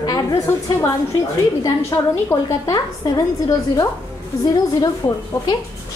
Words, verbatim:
Address হচ্ছে one three three বিধান সরণি, Kolkata seven zero zero zero zero four. ওকে।